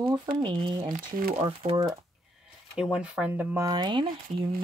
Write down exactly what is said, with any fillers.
Two for me and two are for a one friend of mine. You